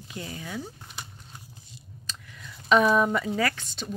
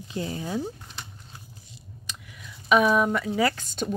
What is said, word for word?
again. Um, next